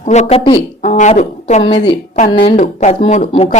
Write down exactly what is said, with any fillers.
ఒకటి, ఆరు, తొమ్మిది, పన్నెండు, పదమూడు ముఖ